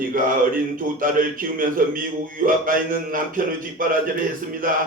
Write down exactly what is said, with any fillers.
네가 어린 두 딸을 키우면서 미국 유학 가 있는 남편의 뒷바라지를 했습니다.